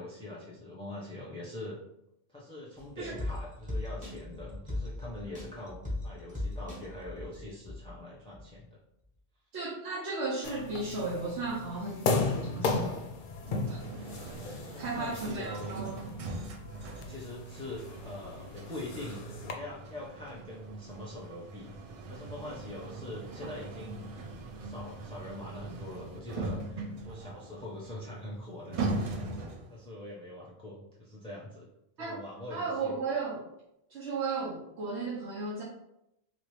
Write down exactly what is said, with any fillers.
游戏啊，其实《梦幻西游》也是，它是充点卡，就是要钱的，就是他们也是靠卖游戏道具还有游戏时长来赚钱的。就那这个是比手游算好很多，怎么说？开发成本要高。其实是呃也不一定，要要看跟什么手游比。但是《梦幻西游》是现在已经少少人玩了很多了，我记得我小时候的时候才很火的，但是我也没玩过，就是这样子。这种网络游戏。哎，我我有，就是我有国内的朋友在。